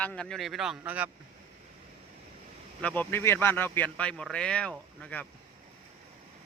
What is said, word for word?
ตั้งกันอยู่นี่พี่น้องนะครับระบบนิเวศบ้านเราเปลี่ยนไปหมดแล้วนะครับ